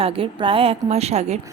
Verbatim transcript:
আগের প্রায় এক মাস আগের